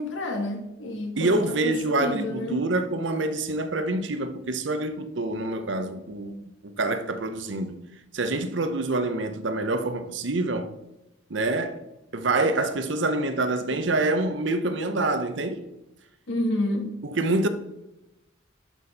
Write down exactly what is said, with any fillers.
comprar, né? E E eu continuar vejo a produzindo, né? agricultura como uma medicina preventiva, porque se o agricultor, no meu caso, o, o cara que está produzindo, se a gente produz o alimento da melhor forma possível, né, vai, as pessoas alimentadas bem já é um meio caminho andado, entende? Uhum. Porque muita